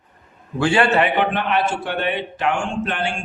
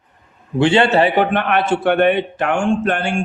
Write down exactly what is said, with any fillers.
ગુજરાત હાઈકોર્ટના આ ચુકાદાએ town planning